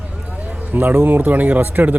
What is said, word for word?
നടുവ് മൂർത്ത് വേണമെങ്കിൽ റെസ്റ്റ് എടുത്തിട്ട്